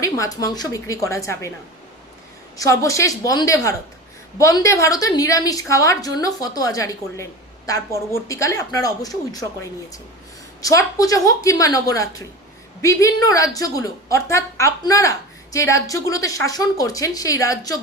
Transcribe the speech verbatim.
মাছ মাংস বিক্রি করা যাবে না। সর্বশেষ বন্দে ভারত বন্দে ভারতে নিরামিষ খাওয়ার জন্য ফতোয়া জারি করলেন, তার পরবর্তীকালে আপনারা অবশ্য উইথড্র করে নিয়েছেন। ছট পুজো হোক কিংবা নবরাত্রি, বিভিন্ন রাজ্যগুলো অর্থাৎ আপনারা যে রাজ্যগুলোতে শাসন করছেন সেই রাজ্য